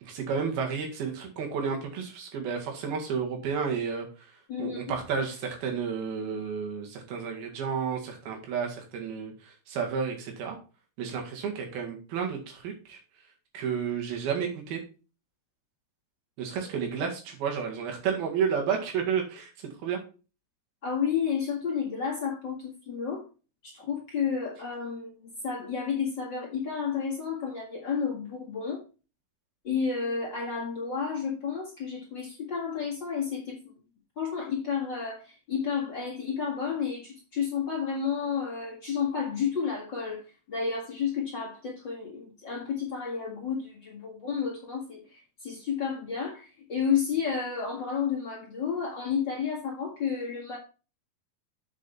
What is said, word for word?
c'est quand même varié, que c'est des trucs qu'on connaît un peu plus, parce que ben, forcément c'est européen et euh, on, on Mhm. partage certaines, euh, certains ingrédients, certains plats, certaines saveurs, et cetera. Mais j'ai l'impression qu'il y a quand même plein de trucs que j'ai jamais goûté. Ne serait-ce que les glaces, tu vois, genre elles ont l'air tellement mieux là-bas que c'est trop bien. Ah oui, et surtout les glaces à Portofino. Je trouve que euh, ça, il y avait des saveurs hyper intéressantes, comme il y avait un au bourbon et euh, à la noix, je pense, que j'ai trouvé super intéressant et c'était f- franchement hyper, euh, hyper, elle était hyper bonne et tu, tu sens pas vraiment, euh, tu sens pas du tout l'alcool. D'ailleurs, c'est juste que tu as peut-être une- un petit arrière-goût du, du bourbon, mais autrement, c'est, c'est super bien. Et aussi, euh, en parlant de McDo, en Italie, à savoir que le